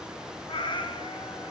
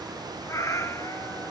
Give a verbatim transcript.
(no speech)